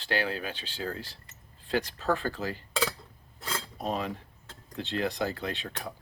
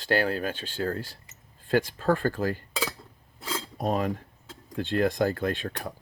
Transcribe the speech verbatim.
Stanley Adventure Series fits perfectly on the G S I Glacier Cup.